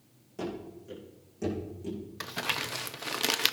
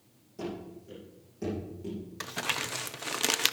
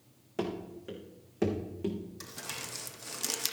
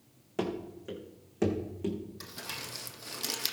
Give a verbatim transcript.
(no speech)